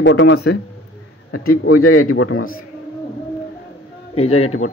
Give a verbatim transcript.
Bottom আছে, ঠিক ওই জায়গায় এটি বটম আছে, এই জায়গায় এটি বটম।